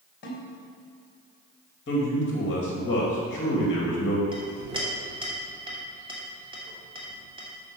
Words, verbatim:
So youthful as it was, surely there was no